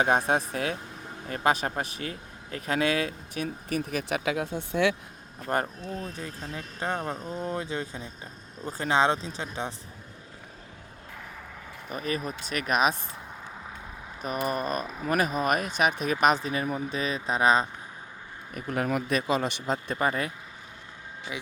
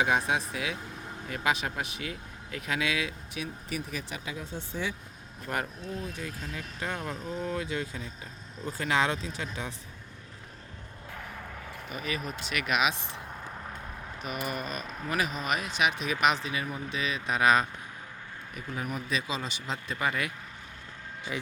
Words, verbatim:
গাছ আছে পাশাপাশি, এখানে তিন থেকে চারটা গাছ আছে, আবার ওই যে ওইখানে একটা, আবার ওই যে ওইখানে একটা, ওইখানে আরও তিন চারটা আছে। তো এই হচ্ছে গাছ। তো মনে হয় চার থেকে পাঁচ দিনের মধ্যে তারা এগুলোর মধ্যে কলস বাঁধতে পারে।